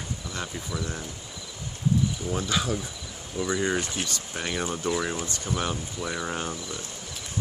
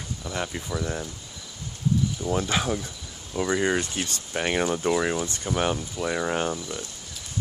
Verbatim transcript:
I'm happy for them. The one dog over here keeps banging on the door. He wants to come out and play around, but